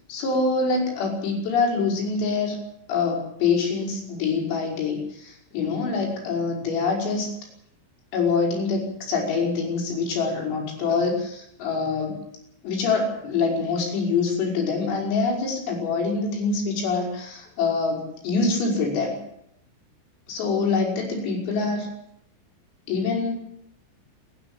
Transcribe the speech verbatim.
So, like, uh, people are losing their uh, patience day by day. You know, like, uh, they are just avoiding the certain things which are not at all, uh, which are like mostly useful to them, and they are just avoiding the things which are uh, useful for them. So, like that, the people are even